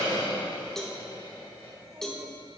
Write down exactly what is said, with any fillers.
(no speech)